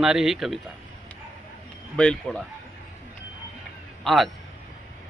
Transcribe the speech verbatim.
ही कविता बैलपोळा। आज